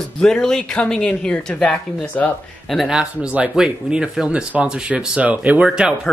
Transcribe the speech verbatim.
literally coming in here to vacuum this up, and then Aspen was like, wait, we need to film this sponsorship, so it worked out perfect.